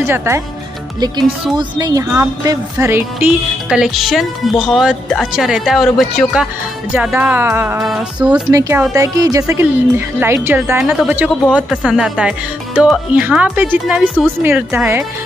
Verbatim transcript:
जाता है। लेकिन शूज़ में यहाँ पे वैरायटी कलेक्शन बहुत अच्छा रहता है। और बच्चों का ज़्यादा शूज़ में क्या होता है कि जैसे कि लाइट जलता है ना, तो बच्चों को बहुत पसंद आता है। तो यहाँ पे जितना भी शूज़ मिलता है